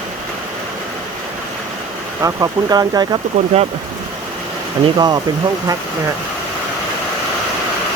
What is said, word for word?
ขอบคุณกำลังใจครับทุกคนครับอันนี้ก็เป็นห้องพักนะฮะ